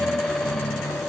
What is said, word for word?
(no speech)